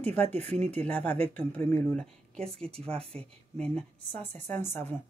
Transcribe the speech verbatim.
Tu vas te finir tes laver avec ton premier lot là. Qu'est-ce que tu vas faire maintenant? Ça, c'est ça un savon.